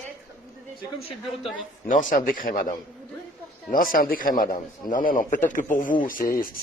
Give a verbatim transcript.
C'est comme chez le bureau de tabac. Non, c'est un décret, madame. Non, c'est un décret, madame. Non, non, non. Peut-être que pour vous, c'est...